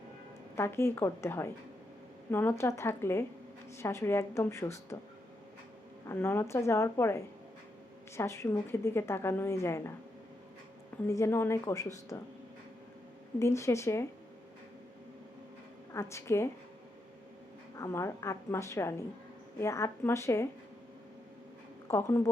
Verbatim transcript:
তাকেই করতে হয়। ননদরা থাকলে শাশুড়ি একদম সুস্থ, আর ননদরা যাওয়ার পরে শাশুড়ি মুখের দিকে তাকানোই যায় না, উনি যেন অনেক অসুস্থ। দিন শেষে আজকে আমার আট মাস রানিং। এই আট মাসে কখনো